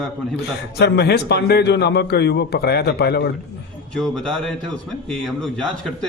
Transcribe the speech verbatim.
आपको नहीं बता सकता। सर महेश पांडे जो नामक युवक पकड़ाया था पहला बार, जो बता रहे थे उसमें कि हम लोग जांच करते